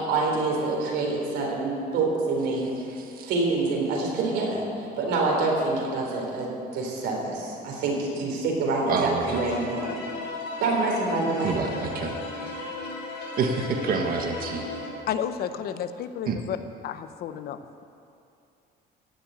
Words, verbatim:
ideas that created certain thoughts in me, feelings in me, I just couldn't get them. But no, I don't think it does it a disservice. I think you figure out exactly where you are. Grand Rising, by the way. Okay. Grand Rising. And also, Colin, there's people in the room that have fallen off.